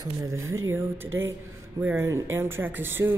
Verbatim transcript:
To another video. Today we are in Amtrak Sassoon.